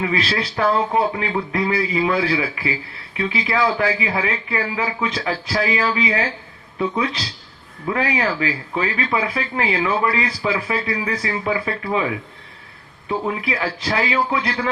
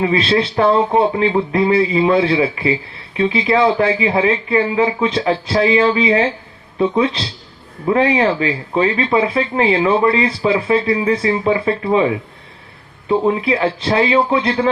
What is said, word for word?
विशेषताओं को अपनी बुद्धि में इमर्ज रखे, क्योंकि क्या होता है कि हर एक के अंदर कुछ अच्छाइयां भी है तो कुछ बुराइयां भी है। कोई भी परफेक्ट नहीं है, nobody is perfect in this imperfect world. तो उनकी अच्छाइयों को जितना